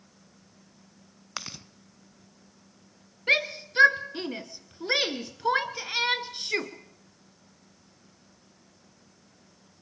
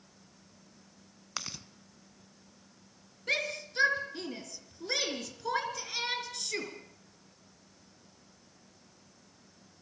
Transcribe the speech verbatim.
Mister Penis, please point and shoot.